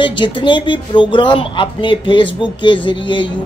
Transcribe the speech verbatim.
जितने भी प्रोग्राम अपने फेसबुक के जरिए